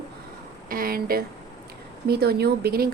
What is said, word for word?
and మీతో new beginning